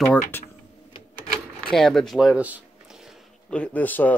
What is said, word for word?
start cabbage lettuce. Look at this uh,